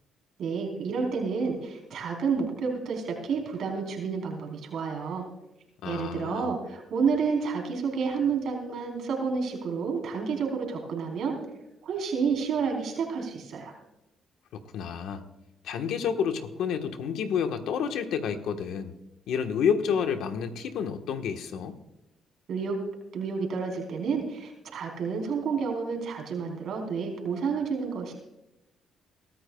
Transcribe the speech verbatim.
네, 이럴 때는 작은 목표부터 시작해 부담을 줄이는 방법이 좋아요. 예를 아, 들어, 오늘은 자기소개 한 문장만 써보는 식으로 단계적으로 접근하면 훨씬 시원하게 시작할 수 있어요. 그렇구나. 단계적으로 접근해도 동기부여가 떨어질 때가 있거든. 이런 의욕저하를 막는 팁은 어떤 게 있어? 의욕, 의욕이 떨어질 때는 작은 성공 경험을 자주 만들어 뇌에 보상을 주는 것이